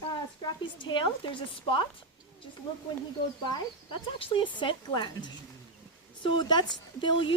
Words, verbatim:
uh, Scrappy's tail, there's a spot. Just look when he goes by. That's actually a scent gland. So that's, they'll use